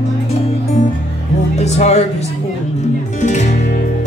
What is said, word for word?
Hope this heart is full.